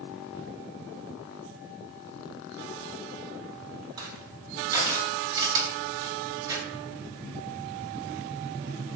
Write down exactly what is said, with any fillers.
(no speech)